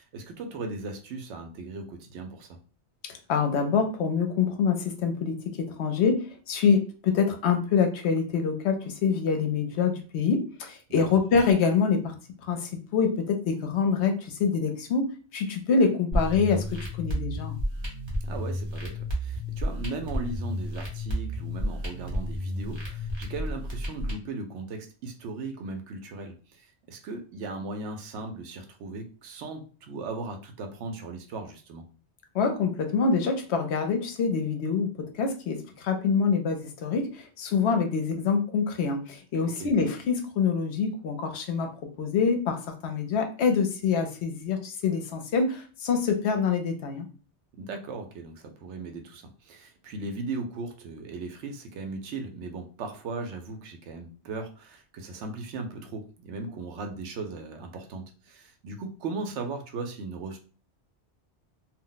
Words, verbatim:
Est-ce que toi, tu aurais des astuces à intégrer au quotidien pour ça? Alors d'abord, pour mieux comprendre un système politique étranger, suis peut-être un peu l'actualité locale, tu sais, via les médias du pays et D'accord, repère également les partis principaux et peut-être des grandes règles, tu sais, d'élection, puis tu peux les comparer à ce que tu connais déjà. ah ouais, c'est pas bête, ouais. Mais tu vois, même en lisant des articles ou même en regardant des vidéos, j'ai quand même l'impression de louper le contexte historique ou même culturel. Est-ce qu'il y a un moyen simple de s'y retrouver sans tout avoir à tout apprendre sur l'histoire, justement? Ouais, complètement. Déjà, tu peux regarder, tu sais, des vidéos ou podcasts qui expliquent rapidement les bases historiques, souvent avec des exemples concrets, hein. Et Ok. aussi, les frises chronologiques ou encore schémas proposés par certains médias aident aussi à saisir, tu sais, l'essentiel sans se perdre dans les détails, hein. D'accord, ok, donc ça pourrait m'aider tout ça. Puis les vidéos courtes euh, et les frises, c'est quand même utile, mais bon, parfois, j'avoue que j'ai quand même peur que ça simplifie un peu trop, et même qu'on rate des choses euh, importantes. Du coup, comment savoir, tu vois, si une, re-